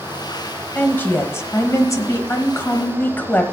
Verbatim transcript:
And yet I meant to be uncommonly clever.